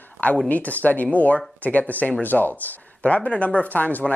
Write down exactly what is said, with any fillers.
I would need to study more to get the same results. There have been a number of times when